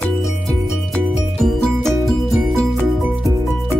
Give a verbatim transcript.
(no speech)